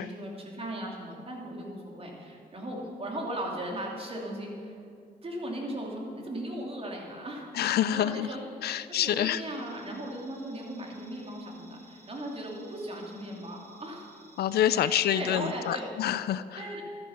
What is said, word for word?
比如说吃饭呀什么的，但是我就无所谓。然后我然后我老觉得他吃的东西，就是我那个时候我说你怎么又饿了呀？然后他就说为什么是。会这样啊？然后我就跟他说你要不买一些面包啥的，然后他觉得我不喜欢吃面包。啊，他就想吃一对，然后顿饭。我感觉但是